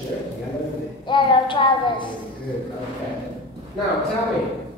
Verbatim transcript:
Sure. You got everything? Yeah, I'll try this. Good. Okay. Now, tell me,